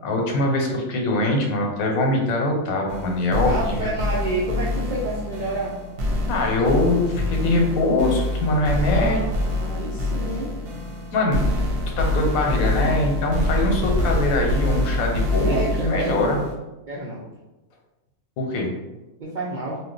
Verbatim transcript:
A última vez que eu fiquei doente, mano, até vomitando eu tava, mano, e é Ave horrível. Maria, e como é que tu fez pra se melhorar? Ah, eu fiquei de repouso, tomando remédio. Aí sim. Mano, tu tá com dor de barriga, né? Então faz um soro caseiro aí, um chá de boldo, Quero, que quero. melhora. Quero não. O quê? Não faz mal.